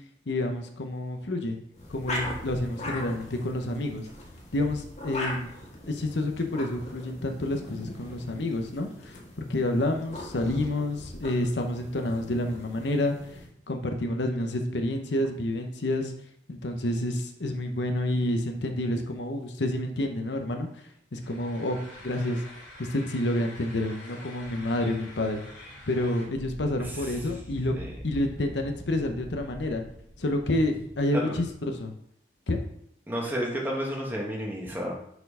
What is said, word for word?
y veamos cómo fluye, como lo hacemos generalmente con los amigos. Digamos, eh, es chistoso que por eso fluyen tanto las cosas con los amigos, ¿no? Porque hablamos, salimos, eh, estamos entonados de la misma manera, compartimos las mismas experiencias, vivencias, entonces es, es muy bueno y es entendible, es como, uh, usted sí me entiende, ¿no, hermano? Es como, oh, gracias, usted sí logra entender, no como mi madre o mi padre, pero ellos pasaron por eso y lo, y lo intentan expresar de otra manera, solo que hay algo chistoso. ¿Qué? No sé, es que tal vez uno se ve minimizado.